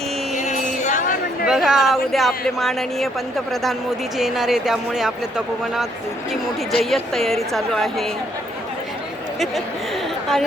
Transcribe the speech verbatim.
बघा उद्या आपले माननीय पंतप्रधान मोदीजी येणार आहे, त्यामुळे आपल्या तपोवनात इतकी मोठी जय्यत तयारी चालू आहे. आणि